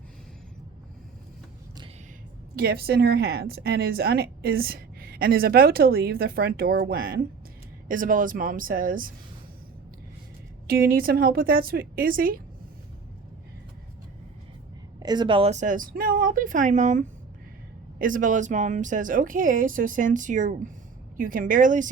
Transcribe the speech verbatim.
gifts in her hands and is un is and is about to leave the front door when Isabella's mom says, "Do you need some help with that, sweet Izzy?" Isabella says, "No, I'll be fine, Mom." Isabella's mom says, "Okay, so since you're you can barely see